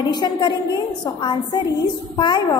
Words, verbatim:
addition करेंगे, so answer is five